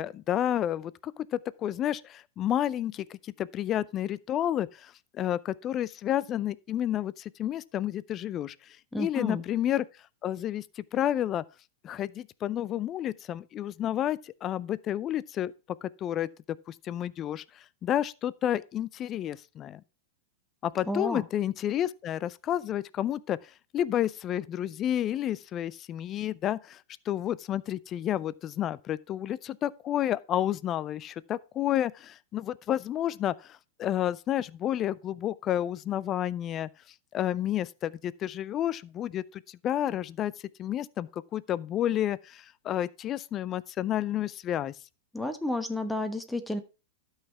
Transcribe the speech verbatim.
Э, да, вот какой-то такой, знаешь, маленькие какие-то приятные ритуалы, э, которые связаны именно вот с этим местом, где ты живешь. Или, Мгм. например, э, завести правило ходить по новым улицам и узнавать об этой улице, по которой ты, допустим, идешь, да, что-то интересное. А потом О, это интересное рассказывать кому-то либо из своих друзей, или из своей семьи, да, что вот смотрите, я вот знаю про эту улицу такое, а узнала еще такое. Ну вот, возможно, э, знаешь, более глубокое узнавание э, места, где ты живешь, будет у тебя рождать с этим местом какую-то более э, тесную эмоциональную связь. возможно, да, действительно.